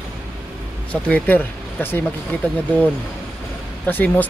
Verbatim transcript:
sa Twitter kasi makikita niya doon. Kasi most